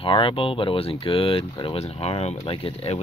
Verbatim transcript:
horrible, but it wasn't good, but it wasn't horrible. Like it, it was.